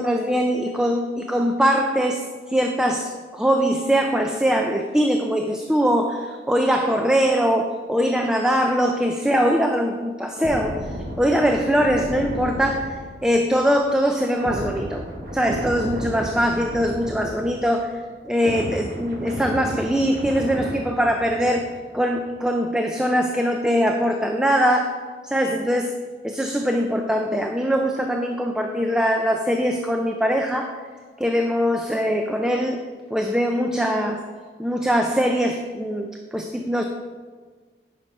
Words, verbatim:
bien y, con, y compartes ciertas hobbies, sea cual sea, el cine, como dices tú, o, o ir a correr, o, o ir a nadar, lo que sea, o ir a dar un paseo, o ir a ver flores, no importa, eh, todo, todo se ve más bonito, ¿sabes? Todo es mucho más fácil, todo es mucho más bonito, eh, estás más feliz, tienes menos tiempo para perder con, con personas que no te aportan nada, ¿sabes? Entonces, eso es súper importante. A mí me gusta también compartir la, las series con mi pareja, que vemos eh, con él, pues veo muchas, muchas series, pues no,